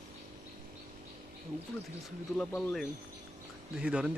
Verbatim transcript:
উপরে থেকে ছবি তোলা পারলেন দেখি ধরেন।